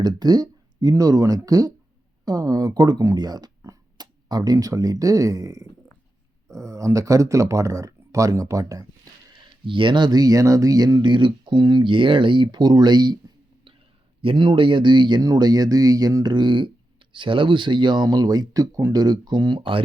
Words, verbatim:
எடுத்து இன்னொருவனுக்கு கொடுக்க முடியாது அப்படின்னு சொல்லிட்டு அந்த கருத்தில் பாடுறார். பாருங்க பாட்டை. எனது எனது என்றிருக்கும் ஏழை பொருளை என்னுடையது என்னுடையது என்று செலவு செய்யாமல் வைத்து கொண்டிருக்கும்